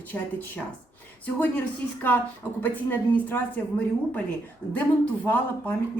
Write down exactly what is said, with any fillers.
втрачаєте час. Сьогодні російська окупаційна адміністрація в Маріуполі демонтувала пам'ятник